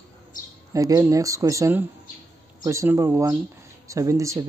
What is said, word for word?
Again, next question, question number one seventy-seven.